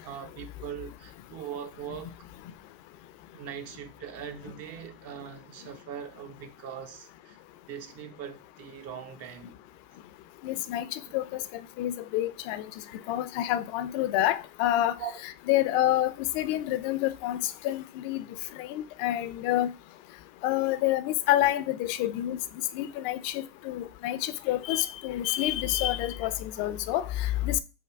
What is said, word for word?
uh, people who work, work night shift, uh, do they uh, suffer uh, because they sleep at the wrong time? Yes, night shift workers can face a big challenges because I have gone through that. Uh, their uh, circadian rhythms are constantly different and uh, uh, they are misaligned with their schedules. This lead to night shift to night shift workers to sleep disorders causing also. This